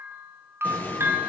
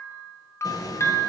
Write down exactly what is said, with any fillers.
(no speech)